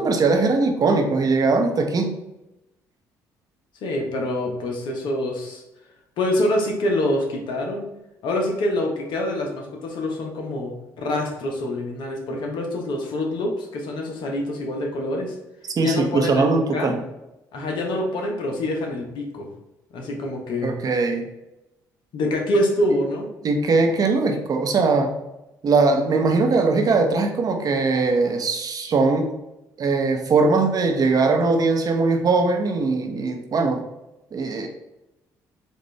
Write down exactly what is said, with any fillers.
Comerciales eran icónicos y llegaban hasta aquí. Sí, pero pues esos, pues ahora sí que los quitaron. Ahora sí que lo que queda de las mascotas solo son como rastros subliminales. Por ejemplo, estos los Fruit Loops, que son esos aritos igual de colores, Sí, ya sí, no ponen la cruzaban un boca. tucán. Ajá, ya no lo ponen, pero sí dejan el pico. Así como Ok. que, de que aquí estuvo, ¿no? ¿Y qué, qué es lógico? O sea, la, me imagino que la lógica detrás es como que son eh, formas de llegar a una audiencia muy joven y, y, bueno, eh,